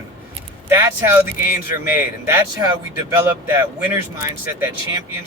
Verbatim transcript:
That's how the games are made, and that's how we develop that winner's mindset, that champion's